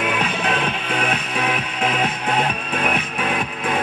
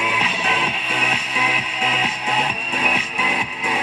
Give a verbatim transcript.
(no speech)